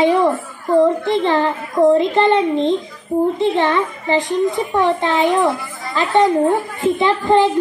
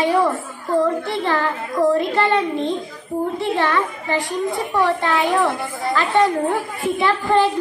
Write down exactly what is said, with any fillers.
పూర్తిగా కోరికలన్నీ పూర్తిగా నశించిపోతాయో అతను స్థితప్రజ్ఞ